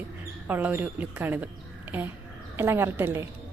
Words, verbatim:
ഉള്ള ഒരു ലുക്കാണിത്. ഏ എല്ലാം കറക്റ്റല്ലേ?